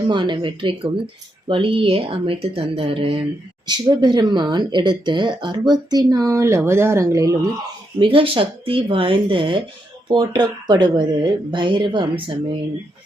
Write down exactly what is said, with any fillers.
மான வெற்றிக்கும் வழியே அமைத்து தந்தாரு. சிவபெருமான் எடுத்த அறுபத்தி நாலு அவதாரங்களிலும் மிக சக்தி வாய்ந்த போற்றப்படுவது பைரவ அம்சமே.